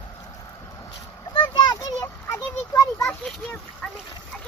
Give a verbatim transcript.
Come on, Dad, I'll give you, I'll give you twenty bucks if you, I mean,